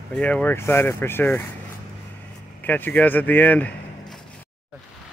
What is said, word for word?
But yeah, we're excited for sure. Catch you guys at the end.